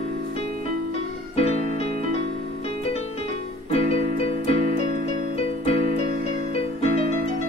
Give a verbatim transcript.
(no speech)